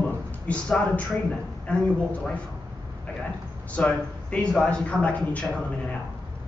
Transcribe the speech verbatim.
you started treating it, and then you walked away from it, okay? So these guys, you come back and you check on them in an hour.